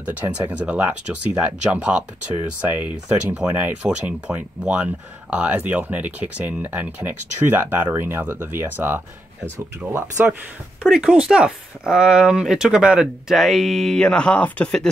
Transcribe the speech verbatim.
the ten seconds have elapsed, you'll see that jump up to say thirteen point eight, fourteen point one uh, as the alternator kicks in and connects to that battery now that the V S R has hooked it all up. So pretty cool stuff. Um, it took about a day and a half to fit this